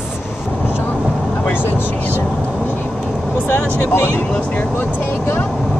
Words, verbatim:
Shop. I wish said Shannon. What's that? Champagne? Bottega.